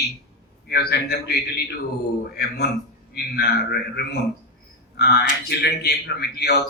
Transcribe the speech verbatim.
We have sent them to Italy to Emon in uh, Remon. Uh, and children came from Italy also.